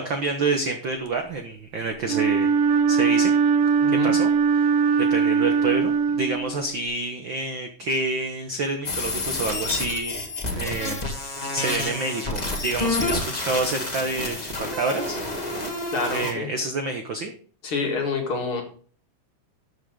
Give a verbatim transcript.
cambiando de siempre el lugar en, en el que se, se dice que Ujú. pasó, dependiendo del pueblo. Digamos así, eh, qué seres mitológicos o algo así eh, se ven en México. Digamos que yo he escuchado acerca de chupacabras. Claro, sí. Eh, ese es de México, ¿sí? Sí, es muy común.